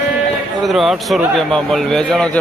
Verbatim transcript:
મિત્રો આઠસો રૂપિયામાં મળ વેચાણો છે.